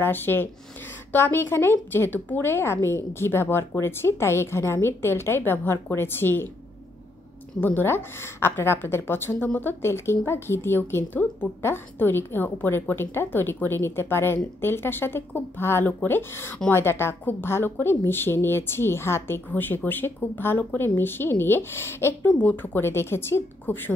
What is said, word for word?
আসে। তো আমি এখানে যেহেতু পুরে আমি ঘি ব্যবহার করেছি তাই এখানে আমি তেলটাই ব্যবহার করেছি। বন্ধুরা আপনারা আপনাদের পছন্দ মতো তেল কিংবা ঘি দিয়েও কিন্তু পুরটা তৈরি উপরের কোটিংটা তৈরি করে নিতে পারেন। তেলটার সাথে খুব ভালো করে ময়দাটা খুব ভালো করে মিশিয়ে নিয়েছি, হাতে ঘষে ঘষে খুব ভালো করে মিশিয়ে নিয়ে একটু মুঠো করে দেখেছি, খুব